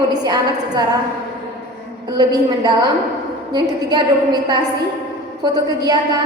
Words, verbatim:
kondisi anak secara lebih mendalam. Yang ketiga, dokumentasi foto kegiatan